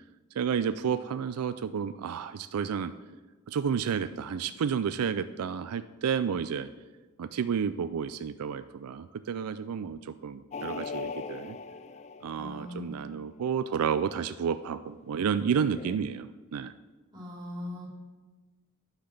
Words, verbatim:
제가 이제 부업하면서 조금 '아 이제 더 이상은 조금은 쉬어야겠다. 한 십 분 정도 쉬어야겠다.' 할 때 뭐 이제 어 티비 보고 있으니까 와이프가 그때 가 가지고 뭐 조금 여러 가지 얘기들 어 좀 아. 나누고 돌아오고 다시 부업하고 뭐 이런 이런 느낌이에요. 네. 아.